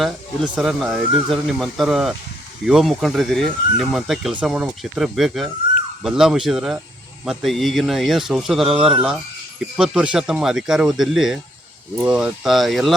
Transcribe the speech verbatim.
ಇಲ್ಲ ಸರ ಇಲ್ಲ ಸರ್ ನಿಮ್ಮಂಥರ ಯುವ ಮುಖಂಡರಿದ್ದೀರಿ, ನಿಮ್ಮಂಥ ಕೆಲಸ ಮಾಡೋ ಕ್ಷೇತ್ರ ಬೇಕು ಬದಲಾಯಿಸಿದ್ರೆ. ಮತ್ತು ಈಗಿನ ಏನು ಸಂಸದರು ಅದಾರಲ್ಲ ಇಪ್ಪತ್ತು ವರ್ಷ ತಮ್ಮ ಅಧಿಕಾರ ಅವಧಿಯಲ್ಲಿ ತ ಎಲ್ಲ